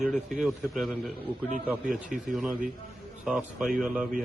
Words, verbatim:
ਜਿਹੜੇ ਸੀਗੇ ਉੱਥੇ ਪ੍ਰੈਜ਼ੈਂਟ ਓਪੀਡੀ ਕਾਫੀ ਅੱਛੀ ਸੀ, ਉਹਨਾਂ ਦੀ ਸਾਫ਼ ਸਫਾਈ ਵਾਲਾ ਵੀ